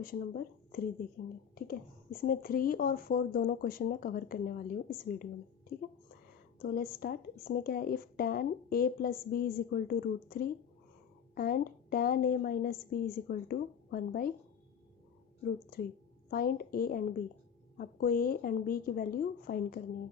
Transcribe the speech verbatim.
Question number three देखेंगे। ठीक है, इसमें थ्री और फोर दोनों क्वेश्चन मैं कवर करने वाली हूँ इस वीडियो में। ठीक है, तो लेट्स स्टार्ट। इसमें क्या है, if tan a plus B is equal to root three and tan a minus B is equal to one by root three, find a and b। आपको a एंड b की value find करनी है।